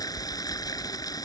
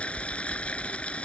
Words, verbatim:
(no speech)